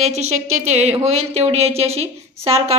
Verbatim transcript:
याची शक्यते होईल तेवढी याची अशी साल